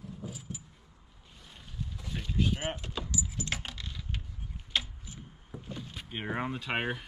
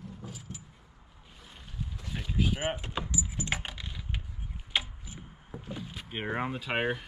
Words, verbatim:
Take your strap, get it around the tire.